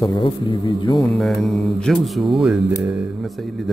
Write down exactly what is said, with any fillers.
تابعوا في الفيديو ونتجاوزوا المسائل اللي